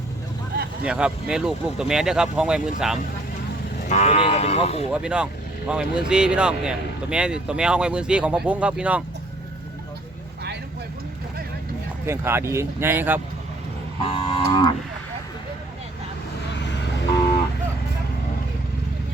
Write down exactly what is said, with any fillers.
เนี่ยครับแม่ลูกลูกตัวแม่เด้อครับห้องไว้หมื่นสามตัวนี้ก็เป็นพ่อปู่ครับพี่น้องห้องไว้หมื่นสี่พี่น้องเนี่ยตัวแม่ตัวแม่ห้องไว้หมื่นสี่ของพ่อพงครับพี่น้องเพียงขาดีใหญ่ครับ